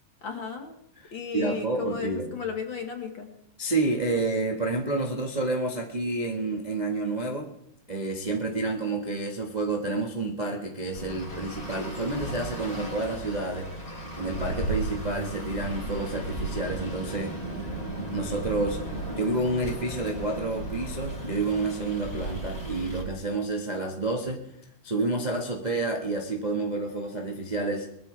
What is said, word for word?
Ajá. Ya Y como poco, dices, tío. como la misma dinámica. Sí, eh, por ejemplo, nosotros solemos aquí en, en Año Nuevo, eh, siempre tiran como que esos fuegos, tenemos un parque que es el principal, usualmente se hace como que en todas las ciudades, en el parque principal se tiran fuegos artificiales, entonces nosotros, yo vivo en un edificio de cuatro pisos, yo vivo en una segunda planta y lo que hacemos es a las doce subimos a la azotea y así podemos ver los fuegos artificiales